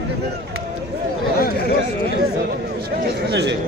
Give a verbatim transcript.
Energy.